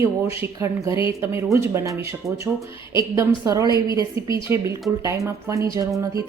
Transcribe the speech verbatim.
એવો શ્રીખંડ ઘરે તમે રોજ બનાવી શકો છો। એકદમ સરળ એવી રેસીપી છે, બિલકુલ ટાઈમ આપવાની જરૂર નથી।